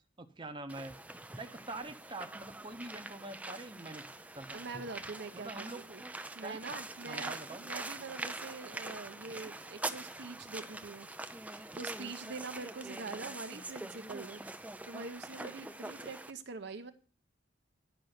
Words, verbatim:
और क्या नाम है, लाइक सारे टास्क मतलब कोई भी गेम को मैं सारे मैनेज कर सकता हूँ। मैं बताती हूँ मैं क्या हम लोग मैं ना ये एक स्पीच देखी थी, ये स्पीच देना मेरे को सिखाया हमारी प्रिंसिपल ने, तो हमारी उसने प्रैक्टिस करवाई।